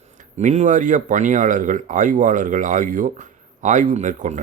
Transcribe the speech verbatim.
மின்வாரிய பணியாளர்கள், ஆய்வாளர்கள் ஆகியோர் ஆய்வு மேற்கொண்டனர்.